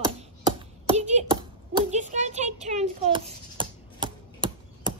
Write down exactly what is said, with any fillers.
You just, we just gotta take turns, cause